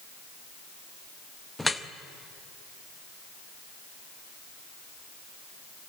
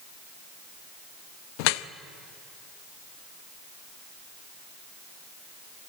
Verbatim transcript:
(no speech)